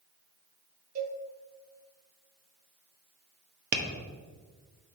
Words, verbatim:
(no speech)